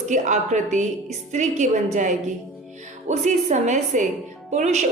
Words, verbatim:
की आकृति स्त्री की बन जाएगी। उसी समय से पुरुष